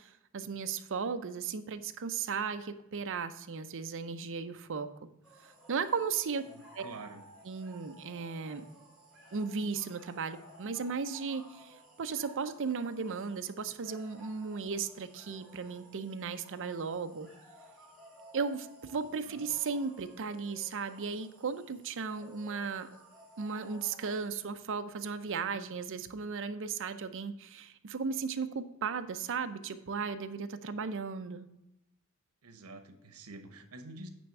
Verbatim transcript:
as minhas folgas, assim, para descansar e recuperar, assim, às vezes a energia e o foco. Não é como se eu tivesse, Claro. assim, eh, um vício no trabalho, mas é mais de: "Poxa, se eu posso terminar uma demanda, se eu posso fazer um um extra aqui para mim terminar esse trabalho logo, eu vou preferir sempre estar ali", sabe. E aí quando eu tenho que tirar uma uma um descanso, uma folga, fazer uma viagem, às vezes comemorar aniversário de alguém, eu fico me sentindo culpada, sabe, tipo: "Ai, eu deveria estar trabalhando". Exato, eu percebo. Mas me diz